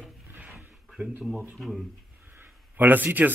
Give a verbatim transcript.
Könnte man tun. Weil das sieht jetzt